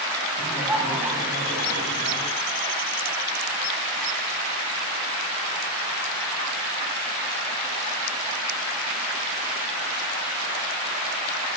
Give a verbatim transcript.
(no speech)